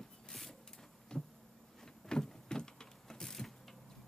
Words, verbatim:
(no speech)